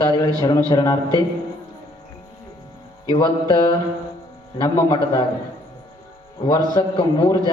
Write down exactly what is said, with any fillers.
ಭಕ್ತಾದಿಗಳಿಗೆ ಶರಣು ಶರಣಾರ್ಥಿ. ಇವತ್ತು ನಮ್ಮ ಮಠದಾಗ ವರ್ಷಕ್ಕೆ ಮೂರು ಜನ